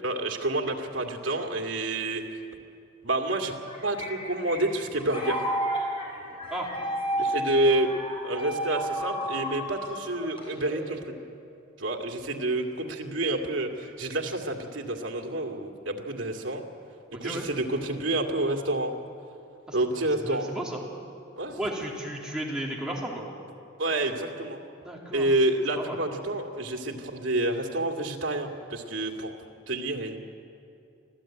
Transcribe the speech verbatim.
Euh, Je commande la plupart du temps et bah moi j'ai pas trop commandé tout ce qui est burger. Ah, J'essaie de rester assez simple et mais pas trop sur Uber Eats non plus. Tu vois, j'essaie de contribuer un peu. J'ai de la chance d'habiter dans un endroit où il y a beaucoup de restaurants. Du ok, coup, ouais. j'essaie de contribuer un peu au restaurant, Ah, c'est au petit c'est- c'est restaurant. beau ça. Ouais, c'est Ouais, tu, tu, tu aides les, les commerçants quoi. Ouais, exactement. D'accord, Et c'est la pas mal. plupart du temps, j'essaie de prendre des restaurants végétariens parce que pour tenir et